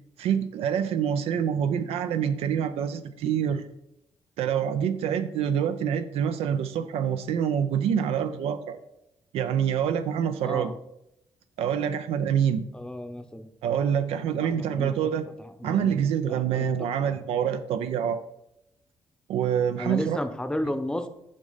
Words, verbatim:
في آلاف الممثلين الموهوبين أعلى من كريم عبد العزيز بكتير. ده لو جيت تعد دلوقتي، نعد مثلا للصبح ممثلين موجودين على أرض الواقع. يعني أقول لك محمد فراج، اه أقول لك أحمد أمين، اه مثلا أقول لك أحمد أمين بتاع احمد البلاتو ده، بتاع عمل لجزيرة محمد غمام، وعمل ما وراء الطبيعة. انا ومحمد لسه فراج محضر له النص